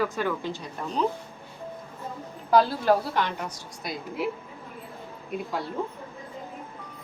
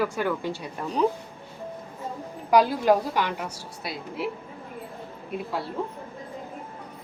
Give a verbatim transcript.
ఒకసారి ఓపెన్ చేద్దాము. పళ్ళు బ్లౌజ్ కాంట్రాస్ట్ వస్తాయండి. ఇది పళ్ళు.